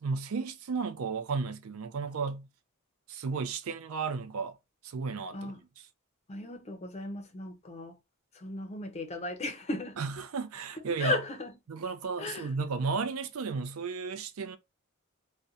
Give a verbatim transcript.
もう性質なのかはわかんないですけど、なかなかすごい視点があるのか、すごいなって思いあ、ます。ありがとうございます。なんか、そんな褒めていただいて。いやいや、なかなかそう、なんか周りの人でもそういう視点